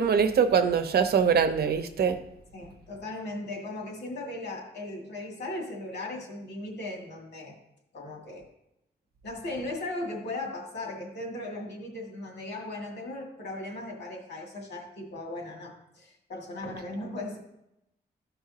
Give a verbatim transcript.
molesto cuando ya sos grande, ¿viste? Sí, totalmente. Como que siento que la- el revisar el celular es un límite en donde, como que, no sé, no es algo que pueda pasar, que esté dentro de los límites en donde digas, bueno, tengo problemas de pareja, eso ya es tipo, bueno, no, persona con la que no puedes